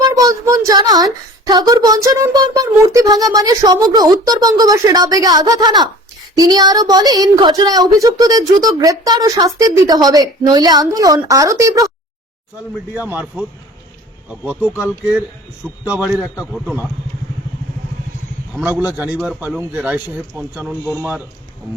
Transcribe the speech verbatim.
বর্মন জানান, ঠাকুর পঞ্চানন বর্মার মূর্তি ভাঙা মানে সমগ্র উত্তরবঙ্গবাসীর আবেগে আঘাত হানা। তিনি আরো বলেন, ঘটনায় অভিযুক্তদের দ্রুত গ্রেপ্তার ও শাস্তি দিতে হবে, নইলে আন্দোলন আরো তীব্র। সোশ্যাল মিডিয়া মারফত গতকালকের শুক্তাবাড়ির একটা ঘটনা আমরাগুলা জানিবার পাইলাম যে রায় সাহেব পঞ্চানন বর্মার